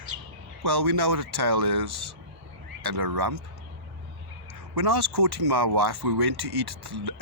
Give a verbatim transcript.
Well, we know what a tail is, and a rump. When I was courting my wife, we went to eat